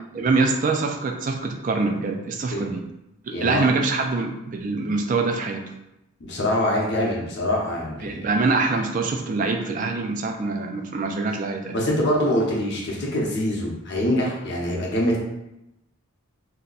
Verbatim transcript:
امام يا اسطى صفقه صفقه القرن بجد. إيه الصفقه دي؟ الاهلي ما جابش حد بال- بالمستوى ده في حياته. بصراحه هو عيل جامد بصراحه يعني. بامانه احلى مستوى شفته اللعيب في الاهلي من ساعه ما ما شجعت الاهلي تقريبا. بس انت برضه ما قلتليش، تفتكر زيزو هينجح يعني هيبقى جامد